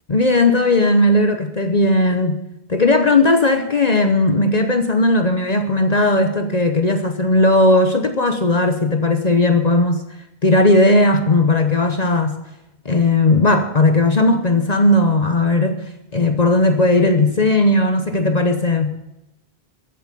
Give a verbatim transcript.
Bien, todo bien, me alegro que estés bien. Te quería preguntar, ¿sabes qué? Mm, Me quedé pensando en lo que me habías comentado, esto que querías hacer un logo. Yo te puedo ayudar si te parece bien, podemos tirar ideas como para que vayas, eh, va, para que vayamos pensando a ver eh, por dónde puede ir el diseño, no sé qué te parece.